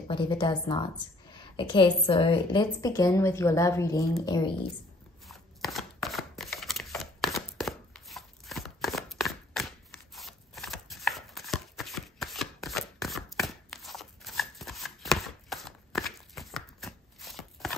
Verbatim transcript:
whatever does not. Okay, so let's begin with your love reading, Aries.